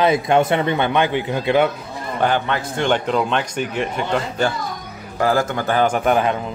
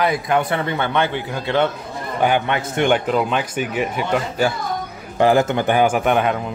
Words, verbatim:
I was trying to bring my mic where you can hook it up. I have mics too, like the little mics that you get hooked up. Yeah. But I left them at the house. I thought I had them on me.